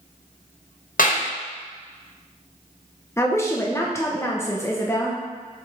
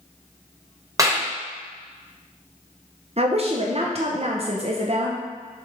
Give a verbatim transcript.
I wish you would not talk nonsense, Isabel.